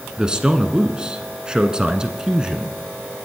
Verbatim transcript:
The stone of Us showed signs of fusion.